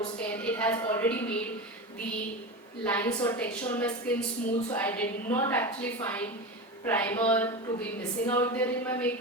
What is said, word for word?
and it has already made the lines or texture on my skin smooth, so I did not actually find primer to be missing out there in my makeup.